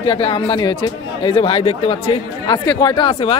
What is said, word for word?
একটা আমদানি হয়েছে। এই যে ভাই দেখতে পাচ্ছি, আজকে কয়টা আছে ভাই?